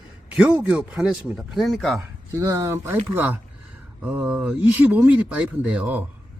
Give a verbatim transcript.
겨우겨우 파냈습니다. 파내니까 지금 파이프가 어 이십오 밀리미터 파이프인데요.